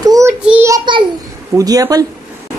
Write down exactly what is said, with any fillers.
to ji Apple to ji Apple